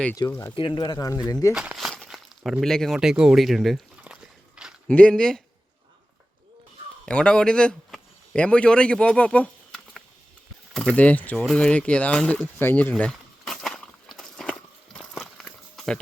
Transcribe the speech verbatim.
കഴിച്ചു. ബാക്കി രണ്ടുപേരെ കാണുന്നില്ല. എന്തിയെ പറമ്പിലേക്ക് അങ്ങോട്ടേക്ക് ഓടിയിട്ടുണ്ട്. എന്തിയെ എന്തിയെ എങ്ങോട്ടാ ഓടിയത്? വേഗം പോയി ചോറ് കഴിക്കും. പോ പോ പോ. അപ്പോഴത്തെ ചോറ് കഴിയൊക്കെ ഏതാണ്ട് കഴിഞ്ഞിട്ടുണ്ടേ.